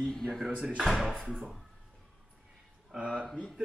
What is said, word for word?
in eine größere Stadt aufgefahren. Äh, weiter